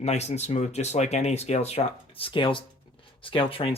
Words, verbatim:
nice and smooth, just like any scale shop, scales, scale train